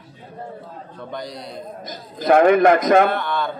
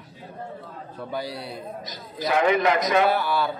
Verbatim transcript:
সবাই সাহিল লাকসাম আর